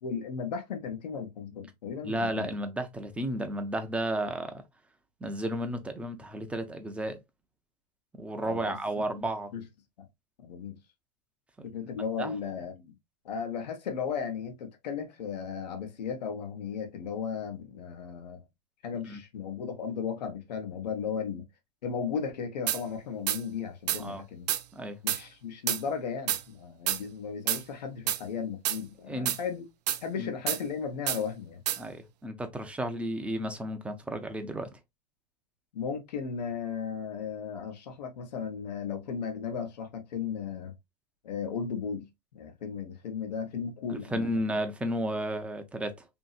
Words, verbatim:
والمداح كان تلاتين ولا خمستاشر تقريبا. لا لا، المداح تلاتين، ده المداح ده نزلوا منه تقريبا بتاع حوالي تلات أجزاء، والرابع أو أربعة. مفيش فكرة اللي هو المداح ال- أنا بحس اللي هو يعني أنت بتتكلم في عبثيات أو وهميات، اللي هو آه، حاجة مم. مش موجودة في أرض الواقع بالفعل. الموضوع اللي هو ال- هي موجودة كده كده طبعا، وإحنا مؤمنين بيها عشان بينا، اه لكن أيوة. مش مش للدرجة يعني. ما بي- ما بيظهروش لحد في الحقيقة. المفروض آه، إن... الحاجات دي ما بحبش مم. الحاجات اللي هي مبنية على وهم يعني. أيوة، أنت ترشح لي إيه مثلا ممكن أتفرج عليه دلوقتي؟ ممكن آه، آه، أرشح لك مثلا، آه، لو فيلم أجنبي أرشح لك فيلم أولد بوي. فيلم الفيلم ده فيلم كوري عامة. ألفين ألفين وتلاتة.